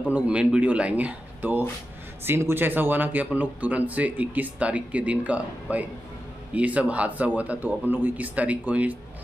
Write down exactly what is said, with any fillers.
अपन लोग main video लाएंगे। तो सीन कुछ ऐसा हुआ ना कि अपन लोग तुरंत से इक्कीस तारीख के दिन का भाई ये सब हादसा हुआ था, तो अपन लोग इक्कीस तारीख को ही